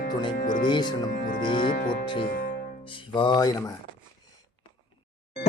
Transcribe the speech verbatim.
துணை குருவே சரணம். குருவே போற்றி. சிவாய நம.